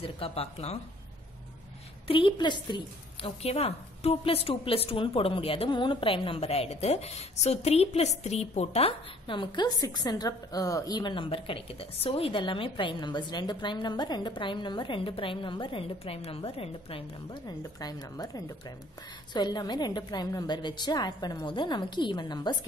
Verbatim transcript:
இருக்கா பார்க்கலாம். Three plus three ஓகேவா, டூ பிளஸ் டூ பிளஸ் டூன்னு போட முடியாது, மூணு பிரைம் நம்பர் ஆயிடுது. ஸோ த்ரீ பிளஸ் த்ரீ போட்டா நமக்கு சிக்ஸ் என்ற ஈவன் நம்பர் கிடைக்குது. ஸோ இதெல்லாமே பிரைம் நம்பர்ஸ். ரெண்டு பிரைம் நம்பர், ரெண்டு பிரைம் நம்பர், ரெண்டு பிரைம் நம்பர், ரெண்டு பிரைம் நம்பர், ரெண்டு பிரைம் நம்பர், ரெண்டு பிரைம் நம்பர், ரெண்டு பிரைம். ஸோ எல்லாமே ரெண்டு பிரைம் நம்பர் வச்சு ஆட் பண்ணும்போது நமக்கு ஈவன் நம்பர்ஸ்